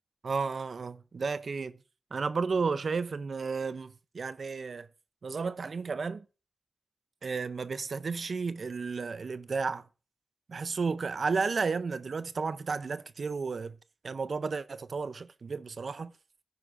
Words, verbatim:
اه اه اه ده اكيد. انا برضو شايف ان آم، يعني نظام التعليم كمان آه، ما بيستهدفش ال- الابداع. بحسه ك... على الاقل ايامنا دلوقتي طبعا في تعديلات كتير و يعني الموضوع بدأ يتطور بشكل كبير بصراحة.